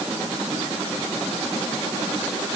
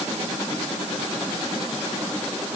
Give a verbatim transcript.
(no speech)